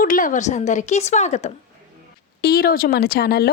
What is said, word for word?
Food lovers అందరికీ స్వాగతం. ఈరోజు మన ఛానల్లో